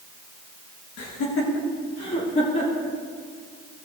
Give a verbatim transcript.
(no speech)